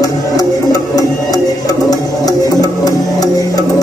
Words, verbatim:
(no speech)